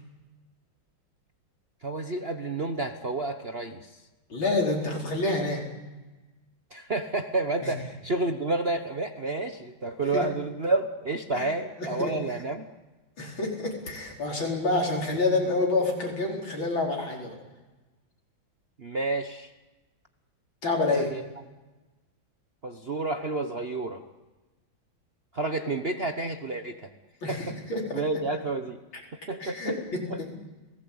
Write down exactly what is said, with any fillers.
فوازير قبل النوم ده هتفوقك يا ريس. لا ده انت هتخليها انام. ما انت شغل الدماغ ده يبقى- ماشي، طب كل واحد له دماغ، قشطه عادي، اولا اللي هنام. وعشان بقى عشان نخليها دايما قوي بقى افكر جامد، خلينا نلعب على حاجه بقى. ماشي. تلعب على ايه؟ ادي فزوره حلوه صغيره، خرجت من بيتها تاهت ولقيتها. ماشي، هات فوازير.